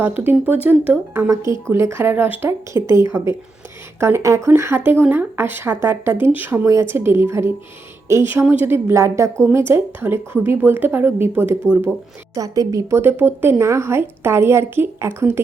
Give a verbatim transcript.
ততদিন পর্যন্ত আমাকে কুলেখাড়া রসটা খেতেই হবে, কারণ এখন হাতে গোনা আর সাত আটটা দিন সময় আছে ডেলিভারির। এই সময় যদি ব্লাডটা কমে যায় তাহলে খুবই বলতে পারো বিপদে পড়ব। যাতে বিপদে পড়তে না হয় তারই আর কি এখন থেকে